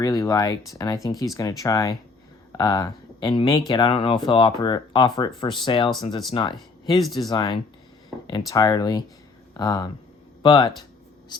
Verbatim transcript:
really liked, and I think he's going to try uh, and make it. I don't know if he'll offer, offer it for sale since it's not his design entirely, um, but